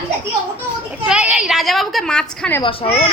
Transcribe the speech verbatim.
এই রাজা বাবুকে মাঝখানে বসাও।